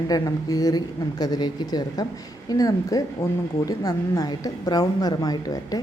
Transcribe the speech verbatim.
രണ്ടെണ്ണം കീറി നമുക്കതിലേക്ക് ചേർക്കാം. ഇനി നമുക്ക് ഒന്നും കൂടി നന്നായിട്ട് ബ്രൗൺ നിറമായിട്ട് വരട്ടെ.